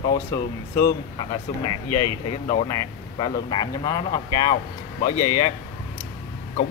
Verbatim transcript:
tô sườn xương hoặc là xương nạc gì thì cái độ nạc và lượng đạm trong nó nó cao. Bởi vì á cũng